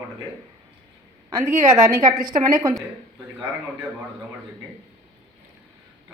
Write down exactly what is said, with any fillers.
ఉంటుంది. అందుకే కదా నీకు అట్లా ఇష్టమనే కొంచెం కొంచెం కారంగా ఉంటే బాగుంటుంది టమాటా చట్నీ.